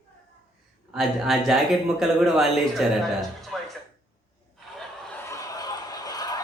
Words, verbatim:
ఆ జ ఆ జాకెట్ ముక్కలు గూడా వాళ్ళే ఇచ్చారట.